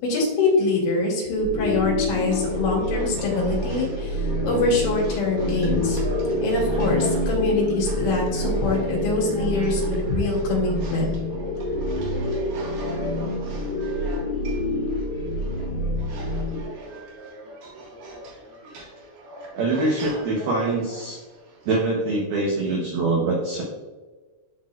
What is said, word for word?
We just need leaders who prioritize long term stability over short term gains. And of course, communities that support those leaders with real commitment. A leadership defines definitely plays a huge role, but